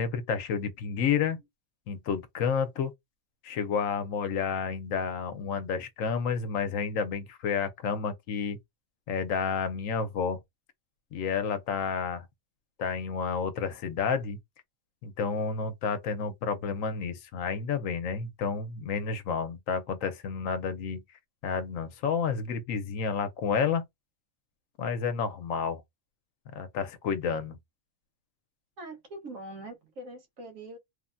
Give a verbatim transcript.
sempre está cheio de pingueira em todo canto. Chegou a molhar ainda uma das camas, mas ainda bem que foi a cama que é da minha avó. E ela tá, tá em uma outra cidade, então não tá tendo problema nisso. Ainda bem, né? Então, menos mal. Não tá acontecendo nada de nada, não. Só umas gripezinhas lá com ela, mas é normal. Ela tá se cuidando. Ah, que bom, né? Porque nesse período